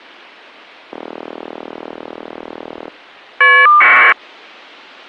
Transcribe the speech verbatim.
(no speech)